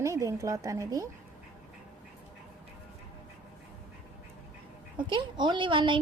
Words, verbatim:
దీని క్లాత్ అనేది. Okay, only one nine